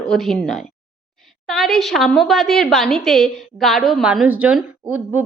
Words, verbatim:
অধীন নয়। তাঁর এই সাম্যবাদের বাণীতে গারো মানুষজন উদ্বুদ্ধ